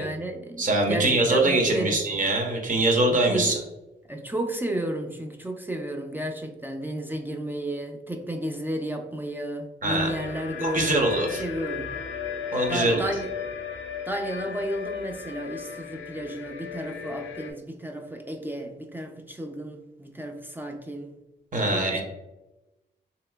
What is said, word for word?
Yani Sen bütün yaz gerçekten orada mutlu geçirmişsin ediyor. ya. Bütün yaz oradaymışsın. E, Çok seviyorum çünkü çok seviyorum gerçekten denize girmeyi, tekne gezileri yapmayı, yeni Ha, yerler o güzel görmeyi çok olur. seviyorum. O güzel Da olur. Dal Dalyan'a bayıldım mesela İztuzu plajına. Bir tarafı Akdeniz, bir tarafı Ege, bir tarafı çılgın, bir tarafı sakin. Ha,